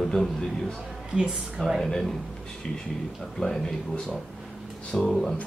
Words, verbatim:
Derms they use. Yes, correct. Uh, and then she, she apply and then it goes on. So